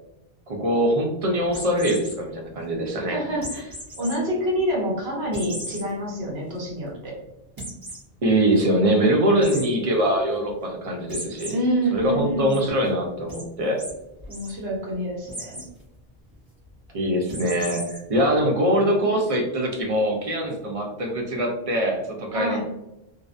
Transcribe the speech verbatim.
ここ、本当にオーストラリアですかみたいな感じでしたね。同じ国でもかなり違いますよね、都市によって。いいですよね。メルボルンに行けばヨーロッパな感じですし、うん、それが本当面白いなと思って。面白い国ですね。いいですね。いや、でもゴールドコースト行った時も、ケアンズと全く違って、ちょっと都会の